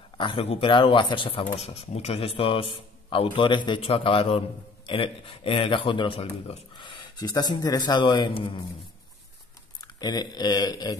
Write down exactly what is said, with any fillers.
a recuperar o a hacerse famosos. Muchos de estos autores, de hecho, acabaron en el, en el cajón de los olvidos. Si estás interesado en, en, en